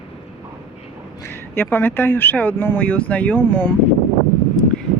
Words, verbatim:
Я пам'ятаю ще одну мою знайому,